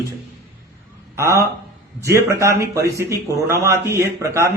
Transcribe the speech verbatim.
આ જે પ્રકારની પરિસ્થિતિ કોરોનામાં હતી એ જ પ્રકારની